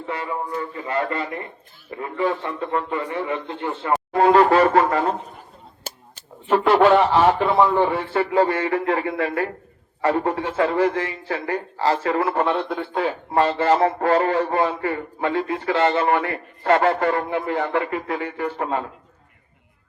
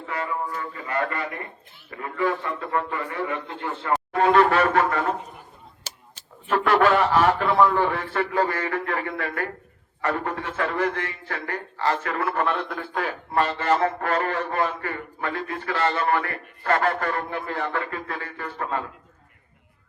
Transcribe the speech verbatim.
అధికారంలోకి రాగానే రెండో సంతకంతోనే రద్దు చేసాం ముందు కోరుకుంటాను. చుట్టూ కూడా ఆక్రమణలో రేట్ సెట్ లో వేయడం జరిగిందండి. అది కొద్దిగా సర్వే చేయించండి. ఆ చెరువును పునరుద్ధరిస్తే మా గ్రామం పూర్వ వైభవానికి మళ్ళీ తీసుకురాగలం అని సభాపూర్వకంగా మీ అందరికీ తెలియజేస్తున్నాను.